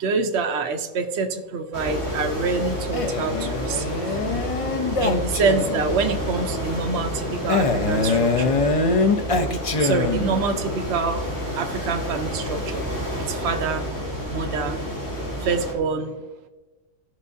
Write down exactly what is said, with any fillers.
Those that are expected to provide are rarely taught how to receive, And in the sense action. that when it comes to the normal typical African structure, And sorry, the action. normal typical African family structure, it's father, mother, firstborn,